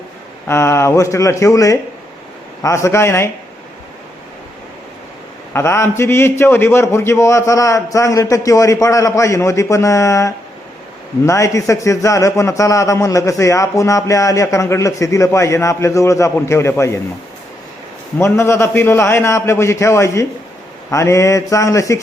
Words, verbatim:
हॉस्टेलला ठेवलं आहे, असं काय नाही. आता आमची बी इच्छा होती भरपूर की बाबा चला चांगली टक्केवारी पडायला पाहिजे नव्हती, पण नाही ती सक्सेस झालं. पण चला आता म्हणलं कसं आहे, आपण आपल्या लेकरांकडे लक्ष दिलं पाहिजे ना, आपल्याजवळच आपण ठेवल्या पाहिजे. मग म्हणूनच आता पिलोला आहे ना आपल्यापाशी ठेवायची आणि चांगलं शिक्षण